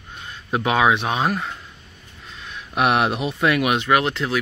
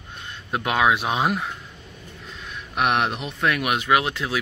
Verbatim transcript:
The bar is on. Uh, the whole thing was relatively